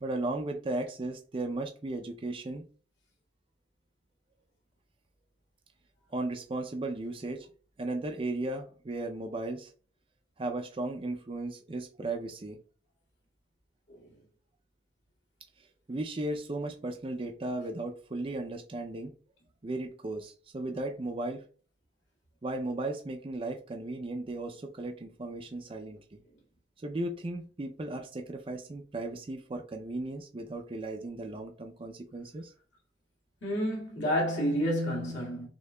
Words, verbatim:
But along with the access, there must be education on responsible usage. Another area where mobiles have a strong influence is privacy. We share so much personal data without fully understanding where it goes. So without mobile, while mobiles making life convenient, they also collect information silently. So do you think people are sacrificing privacy for convenience without realizing the long-term consequences? Hmm, that's serious concern.